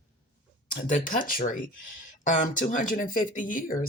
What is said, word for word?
the country um, two hundred fifty years.